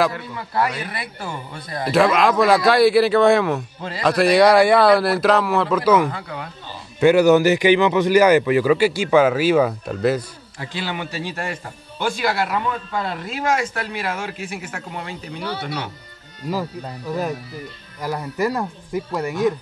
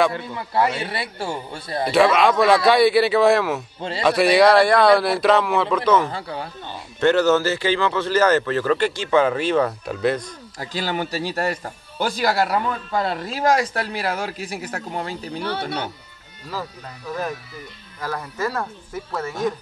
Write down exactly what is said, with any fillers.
Calle recto, o sea, entonces, ah, por la calle quieren que bajemos hasta llegar allá donde entramos al portón. Pero ¿dónde es que hay más posibilidades? Pues yo creo que aquí para arriba, tal vez. Aquí en la montañita esta. O si agarramos para arriba está el mirador que dicen que está como a veinte minutos, ¿no? No, o sea, a las antenas sí pueden ir.